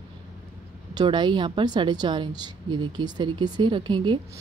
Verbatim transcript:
चौड़ाई यहाँ पर साढ़े चार इंच, ये देखिए इस तरीके से रखेंगे